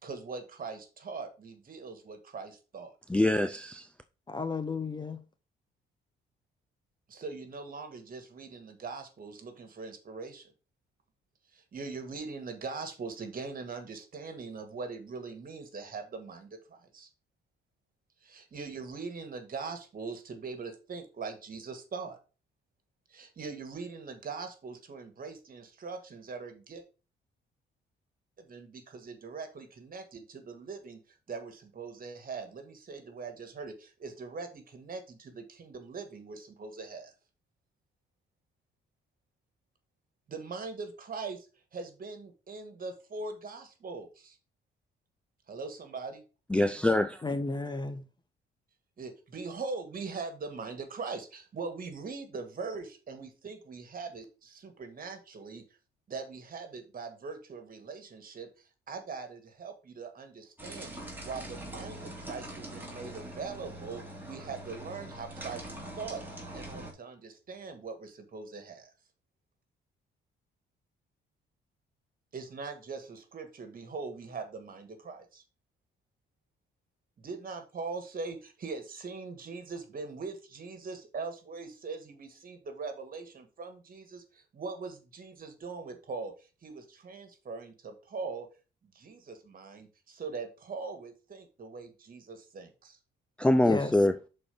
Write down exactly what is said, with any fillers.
Because what Christ taught reveals what Christ thought. Yes. Hallelujah. So you're no longer just reading the Gospels looking for inspiration. You're, you're reading the Gospels to gain an understanding of what it really means to have the mind of Christ. You're, you're reading the Gospels to be able to think like Jesus thought. You're, you're reading the Gospels to embrace the instructions that are given because they're directly connected to the living that we're supposed to have. Let me say it the way I just heard it. It's directly connected to the kingdom living we're supposed to have. The mind of Christ has been in the four Gospels. Hello, somebody? Yes, sir. Amen. Behold, we have the mind of Christ. Well, we read the verse and we think we have it supernaturally, that we have it by virtue of relationship. I got to help you to understand while the mind of Christ is made available, we have to learn how Christ thought in order to understand what we're supposed to have. It's not just a scripture, behold, we have the mind of Christ. Did not Paul say he had seen Jesus, been with Jesus? Elsewhere he says he received the revelation from Jesus. What was Jesus doing with Paul? He was transferring to Paul Jesus' mind so that Paul would think the way Jesus thinks. Come on, yes. sir.